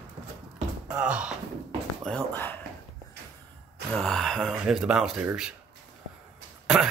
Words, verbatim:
Oh, well, uh, here's the downstairs.